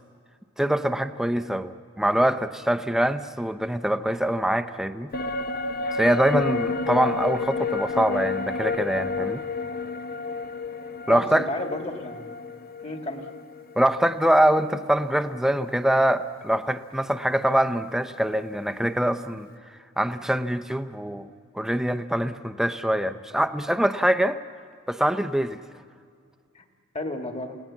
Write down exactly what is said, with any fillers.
تقدر تبقى حاجة كويسة، ومع الوقت هتشتغل فريلانس والدنيا هتبقى كويسة أوي معاك، فاهمني؟ بس هي دايما طبعا أول خطوة بتبقى صعبة يعني، ده كده كده يعني، فاهمني؟ لو بس انت احتجت عارف برضو احنا. مم، كمل. ولو احتجت بقى وأنت بتتعلم جرافيك ديزاين وكده، لو احتجت مثلا حاجة تبع المونتاج كلمني. أنا كده كده أصلا عندي تشانل يوتيوب و اوريدي يعني اتعلمت مونتاج شوية، مش أ- مش أجمد حاجة، بس عندي البيزكس. حلو الموضوع ده.